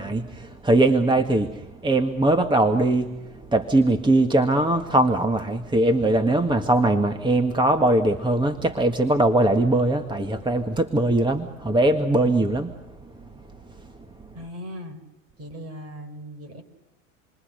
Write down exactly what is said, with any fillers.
lại. Thời gian gần đây thì em mới bắt đầu đi tập gym này kia cho nó thon gọn lại. Thì em nghĩ là nếu mà sau này mà em có body đẹp hơn á, chắc là em sẽ bắt đầu quay lại đi bơi á. Tại vì thật ra em cũng thích bơi dữ lắm, hồi bé em bơi nhiều lắm.